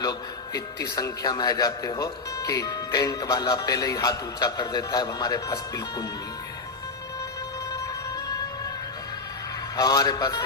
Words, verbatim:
लोग इतनी संख्या में आ जाते हो कि टेंट वाला पहले ही हाथ ऊंचा कर देता है, हमारे पास बिल्कुल नहीं है, हमारे पास